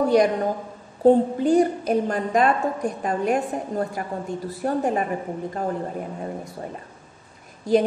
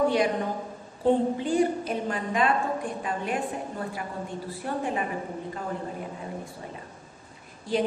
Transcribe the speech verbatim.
Gobierno cumplir el mandato que establece nuestra Constitución de la República Bolivariana de Venezuela. Y en